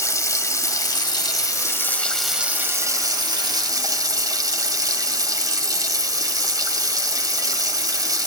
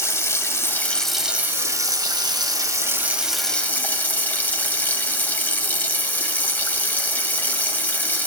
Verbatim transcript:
(no speech)